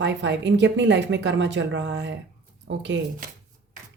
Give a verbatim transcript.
Five five इनकी अपनी life में कर्मा चल रहा है। ओके